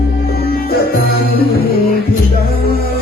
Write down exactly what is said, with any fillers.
(no speech)